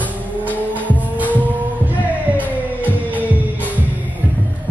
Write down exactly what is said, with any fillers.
(no speech)